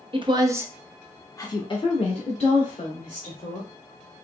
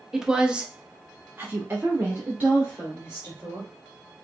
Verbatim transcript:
It was... Have you ever read Udolpho, Mister Thorpe?